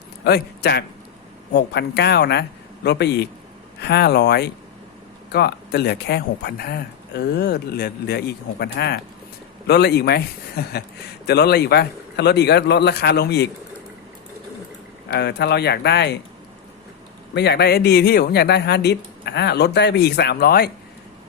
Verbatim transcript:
เอ้ยจาก หกพันเก้าร้อย นะลดไปอีกห้าร้อยก็จะเหลือแค่ หกพันห้าร้อย เออเหลือเหลืออีก หกพันห้าร้อย ลดอะไรอีกไหม จะลดอะไรอีกปะถ้าลดอีกก็ลดราคาลงอีกเออถ้าเราอยากได้ไม่อยากได้ เอส ดี พี่ผมอยากได้ฮาร์ดดิสก์อ่าลดได้ไปอีกสามร้อย